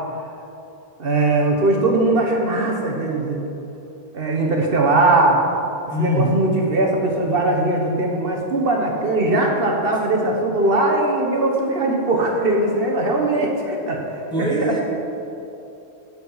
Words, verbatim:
É, hoje todo mundo acha massa, é, Interestelar, esse negócio no universo, a pessoa de várias linhas do tempo, mas Kubanacan já tratava desse assunto lá em mil novecentos e pouco. Realmente, cara.